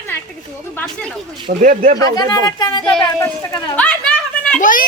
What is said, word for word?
না একটা কিছু ওকে বাদ দে দাও দে দে বল দে পাঁচ টাকা দাও ওই না হবে না